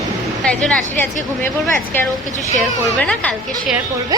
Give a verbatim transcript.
তাই জন্য আশিস আজকে ঘুমিয়ে পড়বে, আজকে আর ও কিছু শেয়ার করবে না, কালকে শেয়ার করবে।